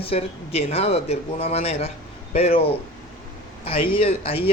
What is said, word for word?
ser llenadas de alguna manera, pero ahí, ahí